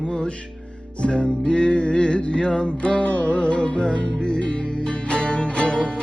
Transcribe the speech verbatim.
Sen bir yanda, ben bir